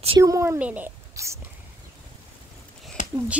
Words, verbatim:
Two more minutes.